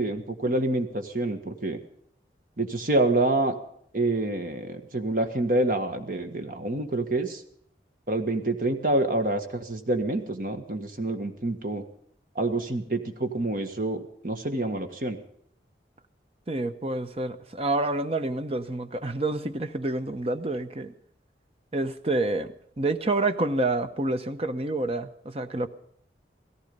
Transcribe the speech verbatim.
un poco de la alimentación, porque de hecho se habla, eh, según la agenda de la, de, de la ONU, creo que es, para el dos mil treinta habrá escasez de alimentos, ¿no? Entonces, en algún punto, algo sintético como eso no sería mala opción. Sí, puede ser. Ahora hablando de alimentos, se me acaba- no sé si quieres que te cuente un dato de que, este, de hecho ahora con la población carnívora, o sea, que la